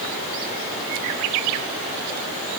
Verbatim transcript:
(no speech)